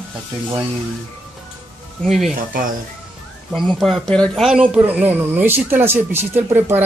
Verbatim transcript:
La tengo ahí. Muy bien. Tapada. Vamos para esperar. Ah, no, pero no, no, no hiciste la cepa, hiciste el preparado.